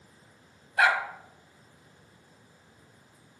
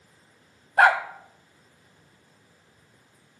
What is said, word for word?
(no speech)